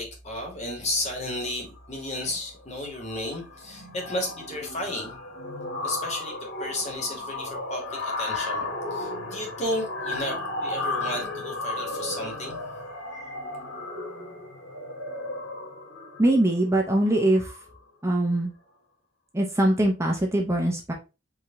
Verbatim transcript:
wake up and suddenly millions know your name, it must be terrifying, especially if the person isn't ready for public attention. Do you think you never you ever want to go viral for something? Maybe, but only if um it's something positive or inspec-